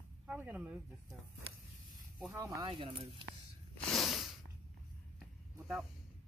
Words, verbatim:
How are we going to move this, though? Well, how am I going to move this? Without